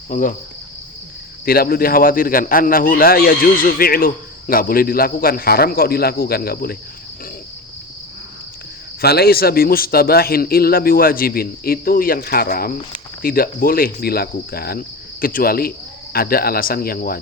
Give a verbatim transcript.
Monggo. Tidak perlu dikhawatirkan. Annahu la yajuzu fi'luh. Enggak boleh dilakukan, haram kok dilakukan, enggak boleh. Falaisa bimustabahin illa biwajibin. Itu yang haram tidak boleh dilakukan kecuali ada alasan yang wajib.